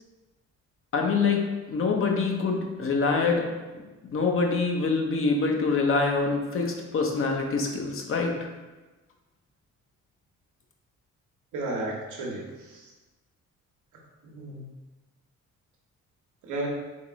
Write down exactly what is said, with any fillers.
I mean, like nobody could rely, nobody will be able to rely on fixed personality skills, right? Yeah, actually. Mm. And